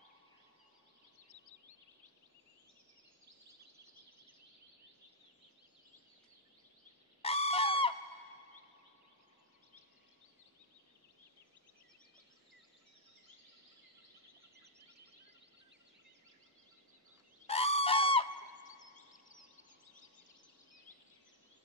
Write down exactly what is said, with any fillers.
(no speech)